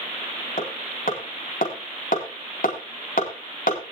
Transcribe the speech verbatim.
(no speech)